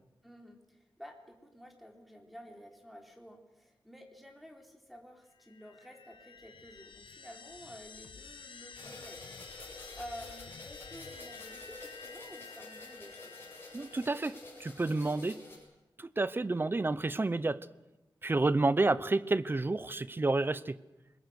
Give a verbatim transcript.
Mmh. Bah, écoute, moi, je t'avoue que j'aime bien les réactions à chaud, hein. Mais j'aimerais aussi savoir ce qu'il leur reste après quelques jours. Donc finalement, euh, les deux me conviennent. Euh, Est-ce que je demande beaucoup effectivement ou ça me dit des choses? Tout à fait. Tu peux demander, tout à fait demander une impression immédiate, puis redemander après quelques jours ce qui leur est resté.